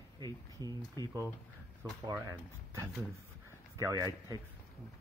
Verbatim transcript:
eighteen people so far, and doesn't scale yet. It takes